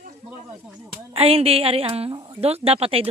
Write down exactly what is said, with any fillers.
Ay, hindi. Ari ang, do, dapat ay